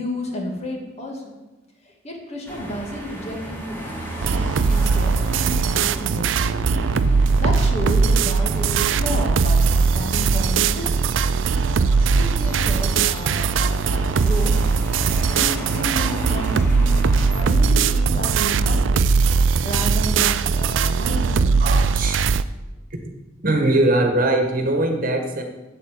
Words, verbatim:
confused and afraid also. Yet Krishna doesn't reject him. Instead, he stays with him. That shows his love is pure but unconditional. He reassures us that growth Hmm, you are right. You know, in that sense.